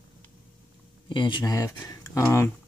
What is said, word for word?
inch and a half. Um,